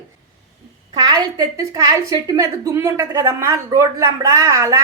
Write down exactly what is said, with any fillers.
కాయలు తెచ్చి కాయలు చెట్టు మీద దుమ్ము ఉంటుంది కదమ్మా రోడ్లు అమ్మడా అలా